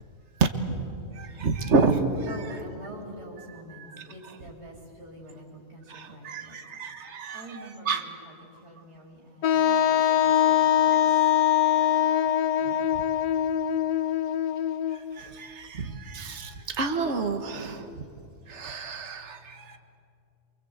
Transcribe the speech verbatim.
Oh, I love those moments. It's the best feeling when a book can surprise you like that. I remember reading Project Hail Mary and it was so unexpected. Oh,